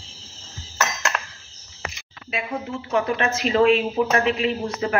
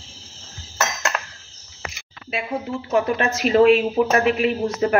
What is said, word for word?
দেখো দুধ কতটা ছিল, এই উপরটা দেখলেই বুঝতে পারবে।